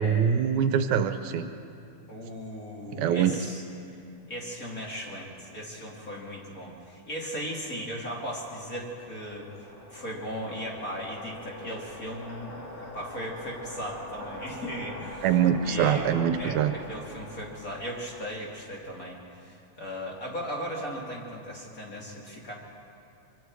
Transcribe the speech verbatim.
O Interstellar, sim. É o Inter... esse, esse filme é excelente. Esse filme foi muito bom. Esse aí sim, eu já posso dizer que, que foi bom e, epá, e digo-te aquele filme, epá, foi, foi pesado também. É muito pesado, é E muito é, pesado. aquele filme foi pesado. Eu gostei, eu gostei também. Ah, agora, agora já não tenho tanto essa tendência de ficar